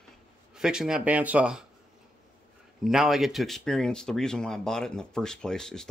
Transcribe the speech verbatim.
fixing that bandsaw. Now I get to experience the reason why I bought it in the first place is the